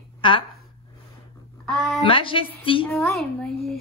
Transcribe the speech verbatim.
à, à... Majesty. Ouais, Majesty.